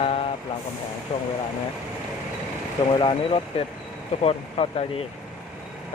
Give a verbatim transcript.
ครับรามคำแหงช่วงเวลานี้ช่วงเวลานี้รถติดทุกคนเข้าใจดี